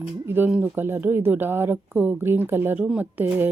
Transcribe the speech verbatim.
ಇದೊಂದು ಕಲರು, ಇದು dark green colour ಮತ್ತು